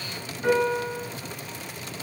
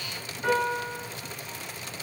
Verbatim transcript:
(no speech)